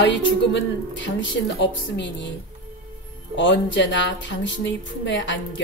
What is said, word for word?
나의 죽음은 당신 없음이니 언제나 당신의 품에 안겨